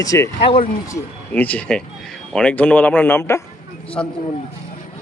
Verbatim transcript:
নিচে একবার নিচে নিচে অনেক ধন্যবাদ। আপনার নামটা? শান্তি মল্লিক।